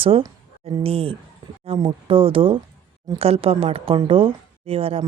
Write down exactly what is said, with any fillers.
ಬನ್ನಿ ಮುಟ್ಟೋದು ಸಂಕಲ್ಪ ಮಾಡಿಕೊಂಡು ದೇವರ